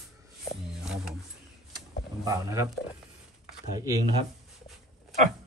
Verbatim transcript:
นี่นะครับผมลำบากนะครับถ่ายเองนะครับ